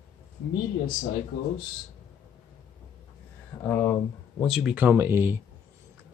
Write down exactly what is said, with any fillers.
media cycles, um, once you become a